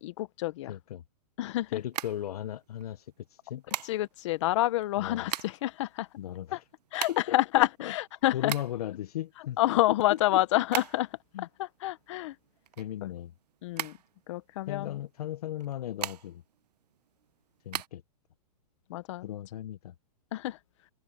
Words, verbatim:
이국적이야. 그러니까 대륙별로 하나 하나씩 그치? 그치 그치 나라별로 어, 하나씩. 나라별로 도루마블 하듯이 어 맞아 맞아. 재밌네. 음 그렇게 하면 생각, 상상만 해도 아주 재밌겠다. 맞아. 그런 삶이다.